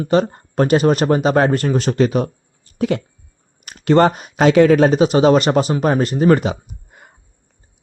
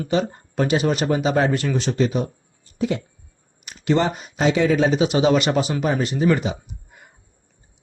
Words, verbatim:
तर पंच्याऐंशी वर्षापर्यंत आपण ॲडमिशन घेऊ शकतो इथं, ठीक आहे. किंवा काही काही डेडलाईन इथं चौदा वर्षापासून पण ॲडमिशन मिळतात.